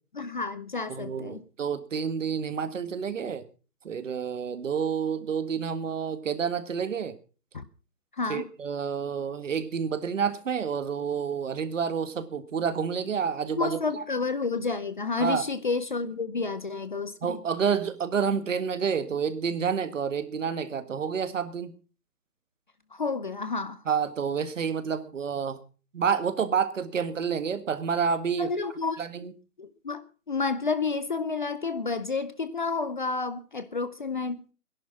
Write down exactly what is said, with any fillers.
हाँ, जा सकते हैं। तो तो तीन दिन हिमाचल चले गए, फिर अ, दो दो दिन हम अ, केदारनाथ चले गए, फिर हाँ। अ, एक दिन बद्रीनाथ में, और वो हरिद्वार वो सब पूरा घूम लेंगे आजू वो बाजू। सब कवर हो जाएगा, हाँ, हाँ। ऋषिकेश और वो भी आ जाएगा तो उसमें। अगर अगर हम ट्रेन में गए तो एक दिन जाने का और एक दिन आने का, तो हो गया सात दिन। हो गया, हाँ। हाँ, तो वैसे ही मतलब अ, बात वो तो बात करके हम कर लेंगे, पर हमारा अभी मतलब वो प्लानिंग। म- मतलब ये सब मिला के बजट कितना होगा अप्रोक्सीमेट?